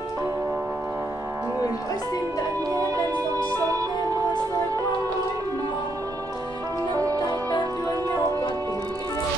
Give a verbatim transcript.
Muistaisin tähden Saksamme maassa kuolloin maa. Näyttää täytyä jalkaa tuntia